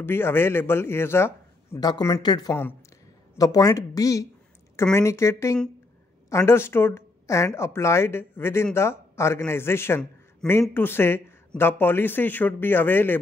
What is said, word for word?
be available as a documented form. The point B, communicating understood and applied within the organization, mean to say the policy should be available